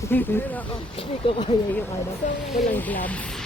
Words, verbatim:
Hindi ko kaya yung ano, walang gloves.